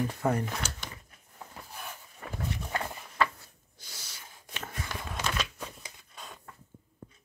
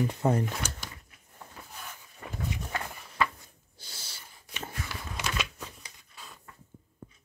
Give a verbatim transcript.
Fine.